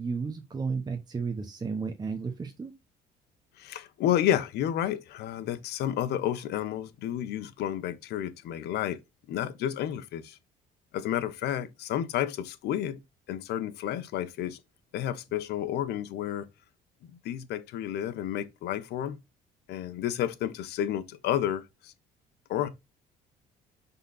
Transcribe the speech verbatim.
use glowing bacteria the same way anglerfish do? Well, yeah, you're right uh, that some other ocean animals do use glowing bacteria to make light, not just anglerfish. As a matter of fact, some types of squid and certain flashlight fish, they have special organs where these bacteria live and make light for them, and this helps them to signal to others for 'em.